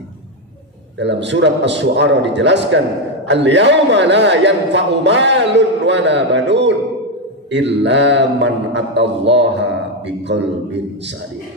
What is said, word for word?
Dalam surat Asy-Syu'ara dijelaskan, al-yauma la yanfa'u malun wala banun illa man atallaha biqalbin salim.